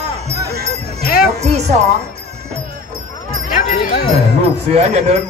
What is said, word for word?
ยกที่สองลูกเสืออย่าเดิน